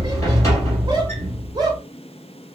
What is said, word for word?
(no speech)